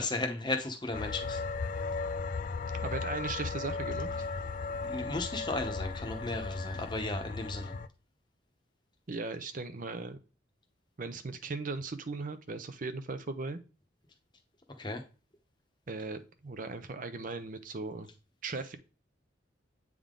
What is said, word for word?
dass er ein herzensguter Mensch ist. Aber er hat eine schlechte Sache gemacht. Muss nicht nur eine sein, kann noch mehrere sein, aber ja, in dem Sinne. Ja, ich denke mal, wenn es mit Kindern zu tun hat, wäre es auf jeden Fall vorbei. Okay. Äh, oder einfach allgemein mit so Traffic